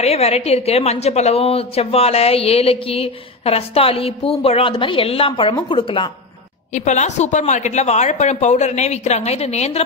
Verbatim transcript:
நிறைய வெரைட்டி இருக்கு. மஞ்சள் பழம், செவ்வாழை, ஏலக்கி, ரஸ்தாலி, பூம்பழம், அது மாதிரி எல்லா பழமும் கொடுக்கலாம். இப்பெல்லாம் சூப்பர் மார்க்கெட்ல வாழைப்பழம் பவுடர்னே விற்கிறாங்க. இது நேந்திர